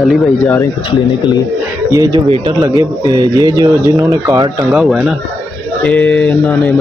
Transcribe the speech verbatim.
अली भाई जा रहे हैं कुछ लेने के लिए। ये जो वेटर लगे, ये जो जिन्होंने कार्ड टंगा हुआ है ना, ये इन्होंने